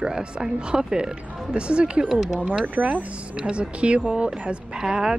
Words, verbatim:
dress. I love it. This is a cute little Walmart dress. It has a keyhole. It has pads.